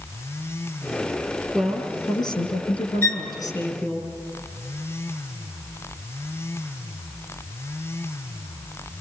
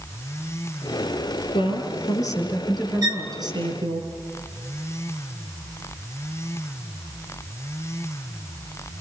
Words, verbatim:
Well, obviously they can do their part to stay pure.